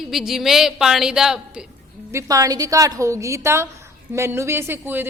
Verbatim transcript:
ਵੀ ਜਿਵੇਂ ਪਾਣੀ ਦਾ ਵੀ ਪਾਣੀ ਦੀ ਘਾਟ ਹੋਊਗੀ ਤਾਂ ਮੈਨੂੰ ਵੀ ਇਸੇ ਕੂਏ